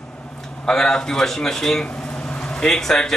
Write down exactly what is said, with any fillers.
अगर आपकी washing machine एक साइड